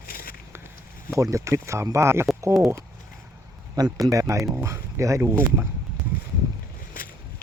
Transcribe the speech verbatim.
คนจะนึกถามว่าโกโก้มันเป็นแบบไหนเนาะเดี๋ยวให้ดูรูปมัน